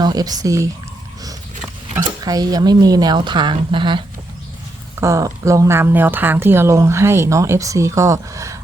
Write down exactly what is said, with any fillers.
น้อง เอฟ ซี ใครยังไม่มีแนวทางนะคะก็ลองนำแนวทางที่เราลงให้น้อง เอฟ ซี ก็